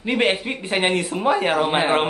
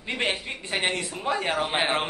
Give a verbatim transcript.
Ini B X B bisa nyanyi semua ya, Roman.